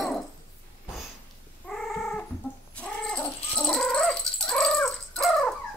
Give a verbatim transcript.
(no speech)